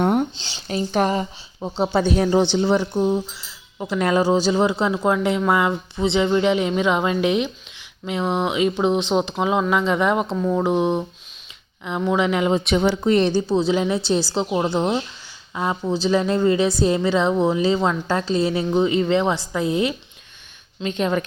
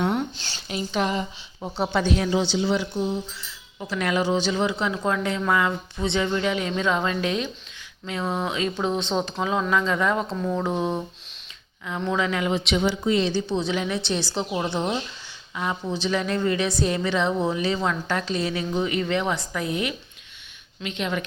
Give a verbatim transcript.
ఇంకా ఒక పదిహేను రోజుల వరకు, ఒక నెల రోజుల వరకు అనుకోండి మా పూజా వీడియోలు ఏమీ రావండి. మేము ఇప్పుడు సూతకంలో ఉన్నాం కదా, ఒక మూడు మూడో నెల వచ్చే వరకు ఏది పూజలు అనేవి చేసుకోకూడదు. ఆ పూజలు అనే వీడియోస్ ఏమీ రావు, ఓన్లీ వంట క్లీనింగు ఇవే వస్తాయి. మీకు ఎవరికి